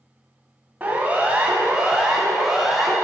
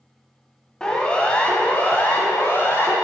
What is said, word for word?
(no speech)